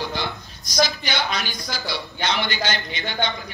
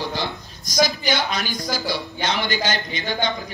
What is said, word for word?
होतं. सत्य आणि सत यामध्ये काय भेदता